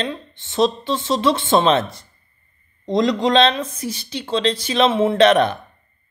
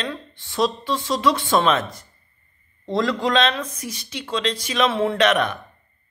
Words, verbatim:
সত্যশোধক সমাজ। উলগুলান সৃষ্টি করেছিল মুন্ডারা।